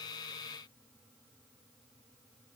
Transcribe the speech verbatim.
(no speech)